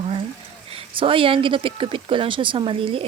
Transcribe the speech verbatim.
So, ayan, ginupit-gupit ko lang siya sa maliliit.